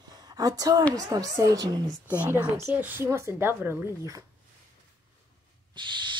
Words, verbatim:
I told her to stop saging in this damn She doesn't house. care. She wants the devil to leave.